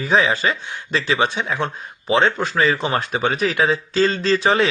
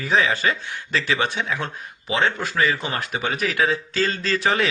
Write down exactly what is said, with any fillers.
দীর্ঘায় আসে দেখতে পাচ্ছেন। এখন পরের প্রশ্ন এরকম আসতে পারে যে এটারে তেল দিয়ে চলে